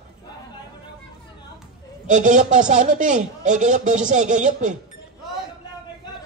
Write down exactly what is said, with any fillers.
Eh, gayap pa sa ano, te. Eh, gayap daw siya sa eh, gayap, eh.